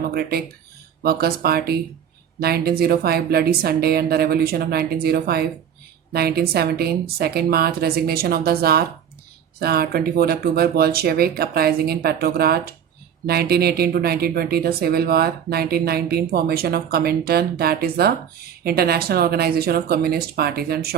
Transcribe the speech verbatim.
Democratic Workers' Party, nineteen oh five Bloody Sunday and the Revolution of nineteen oh five, nineteen seventeen Second March Resignation of the Tsar, uh, twenty-fourth October Bolshevik uprising in Petrograd, nineteen eighteen to nineteen twenty the Civil War, nineteen nineteen formation of Comintern, that is the International Organization of Communist Parties, and